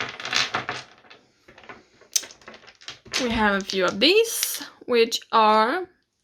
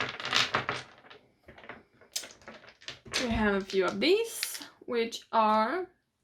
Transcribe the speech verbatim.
We have a few of these, which are